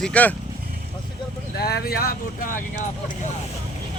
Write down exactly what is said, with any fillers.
ਠੀਕ ਆ ਲੈ ਵੀ ਆ ਵੋਟਾਂ ਆ ਗਈਆਂ ਆਪਣੀਆਂ।